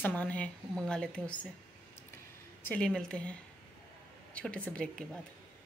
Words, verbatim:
सामान है मंगा लेते हैं उससे। चलिए मिलते हैं छोटे से ब्रेक के बाद।